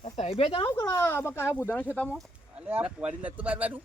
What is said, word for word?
સાહેબ એ જાણો કરો બકા બુધાના ખેતામાં અલે આ પોરી નતું બારવાનું